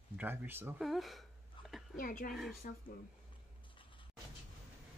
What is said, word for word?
Drive yourself? Uh, yeah, drive yourself, Mom.